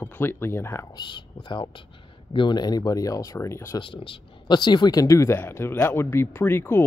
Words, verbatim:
completely in-house without going to anybody else for any assistance. Let's see if we can do that. That would be pretty cool.